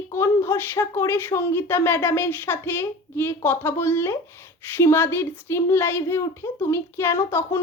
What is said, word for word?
কোন ভরসা করে সঙ্গীতা ম্যাডামের সাথে গিয়ে কথা বললে সীমাদির স্ট্রিম লাইভে উঠে? তুমি কেন তখন